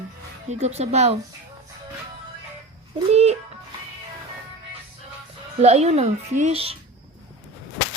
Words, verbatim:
Higop sabaw. Dali. Wala, ayun ang fish.